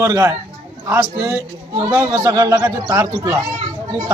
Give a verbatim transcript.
वर्ग आहे. आज ते योगा कसा घडला का ते तार तुटला.